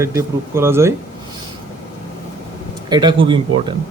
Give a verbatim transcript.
দিয়ে প্রুফ করা যায়, এটা খুব ইম্পর্টেন্ট।